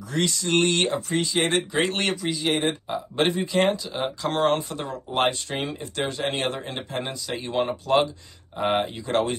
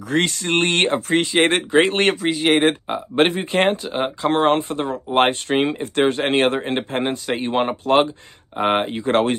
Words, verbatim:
greasily appreciated, greatly appreciated. Uh, but if you can't, uh, come around for the live stream. If there's any other independents that you want to plug, uh, you could always